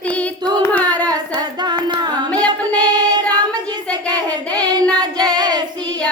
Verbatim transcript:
तुम्हारा सदा नाम अपने राम जी से कह देना जय सिया।